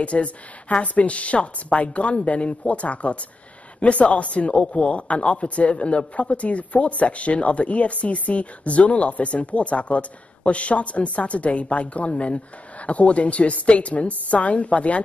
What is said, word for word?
has been shot by gunmen in Port Harcourt. Mister Austin Okwo, an operative in the property fraud section of the E F C C zonal office in Port Harcourt, was shot on Saturday by gunmen. According to a statement signed by the